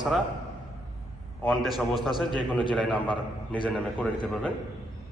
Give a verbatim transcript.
ছাড়া on test অবস্থা আছে, যে কোনো জেলায় নাম্বার নিজের নামে করে নিতে পারবেন।